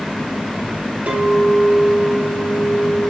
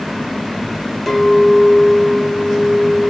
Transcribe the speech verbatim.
(no speech)